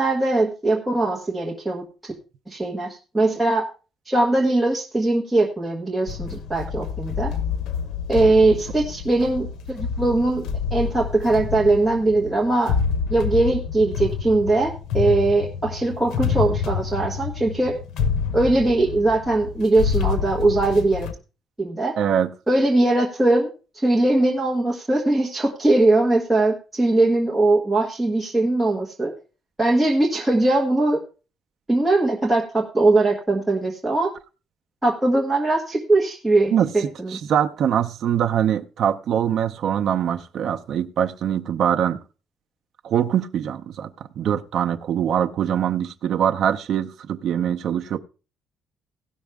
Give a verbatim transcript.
Nerede evet, yapılmaması gerekiyor bu tür şeyler. Mesela şu anda Lilo Stitch'inki yapılıyor biliyorsundur belki o filmde. Ee, Stitch benim çocukluğumun en tatlı karakterlerinden biridir ama ya yeni gelecek filmde e, aşırı korkunç olmuş bana sorarsan. Çünkü öyle bir zaten biliyorsun orada uzaylı bir yaratık filmde. Evet. Öyle bir yaratığın tüylerinin olması beni çok geriyor. Mesela tüylerinin o vahşi dişlerinin olması. Bence bir çocuğa bunu bilmiyorum ne kadar tatlı olarak tanıtabilirsin ama tatlılığından biraz çıkmış gibi Ama hissettim. Stitch zaten aslında hani tatlı olmaya sonradan başlıyor aslında. İlk baştan itibaren korkunç bir canlı zaten. Dört tane kolu var, kocaman dişleri var, her şeyi ısırıp yemeye çalışıyor.